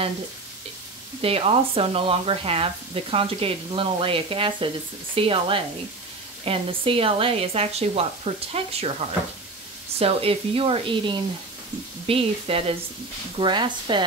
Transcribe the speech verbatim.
And they also no longer have the conjugated linoleic acid, it's C L A, and the C L A is actually what protects your heart. So if you are eating beef that is grass-fed